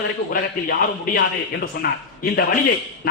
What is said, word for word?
உலகத்தில் யாரும் முடியாது என்று சொன்னார். இந்த வழியை